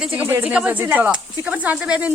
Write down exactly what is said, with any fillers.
chicken chicken chicken chicken